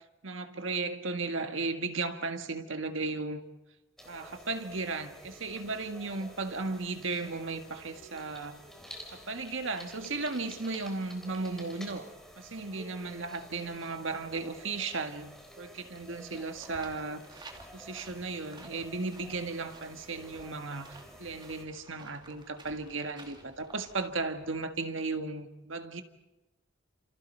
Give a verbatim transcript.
mga proyekto nila, eh, bigyang pansin talaga yung, ah, kapaligiran. Kasi iba rin yung 'pag ang leader mo may pake sa kapaligiran. So, sila mismo yung mamumuno. Kasi hindi naman lahat din ng mga barangay official, porket nandun sila sa posisyon na yun, eh, binibigyan nilang pansin yung mga cleanliness ng ating kapaligiran, 'di ba? Tapos pagka dumating na yung bagyo